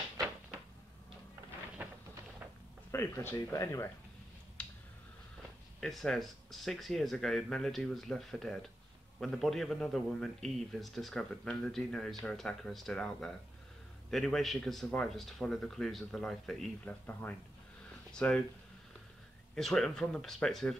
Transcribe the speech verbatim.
Very pretty, but anyway. It says, six years ago, Melody was left for dead. When the body of another woman, Eve, is discovered, Melody knows her attacker is still out there. The only way she could survive is to follow the clues of the life that Eve left behind. So, it's written from the perspective